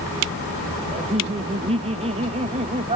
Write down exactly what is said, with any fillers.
(no speech)